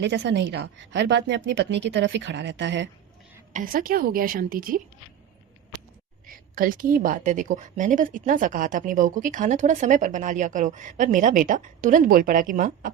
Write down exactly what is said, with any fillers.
पहले जैसा नहीं रहा, हर बात में अपनी पत्नी की तरफ ही खड़ा रहता है। ऐसा क्या हो गया शांति जी? कल की ही बात है, देखो मैंने बस इतना सा कहा था अपनी बहू को कि खाना थोड़ा समय पर बना लिया करो, पर मेरा बेटा तुरंत बोल पड़ा कि माँ